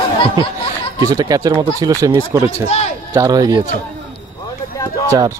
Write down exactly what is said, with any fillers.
কিছুটা ক্যাচের মতো ছিল, সে মিস করেছে, চার হয়ে গিয়েছে, চার।